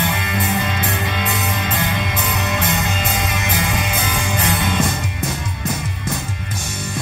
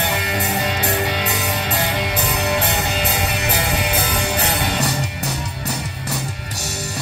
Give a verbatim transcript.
(no speech)